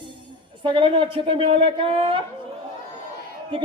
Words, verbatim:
सगळ्यांना अक्षता मिळाल्या का?